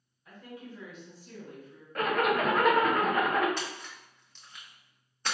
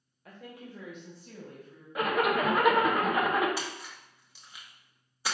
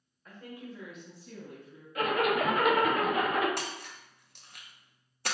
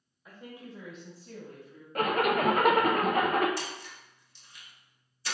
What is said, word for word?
I thank you very sincerely for your kind words.